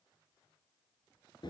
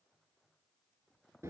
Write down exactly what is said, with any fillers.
(no speech)